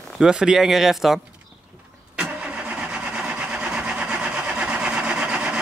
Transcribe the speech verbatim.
Doe even die enge ref dan.